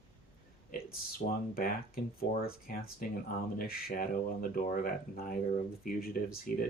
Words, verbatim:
It swung back and forth, casting an ominous shadow on the door that neither of the fugitives heeded.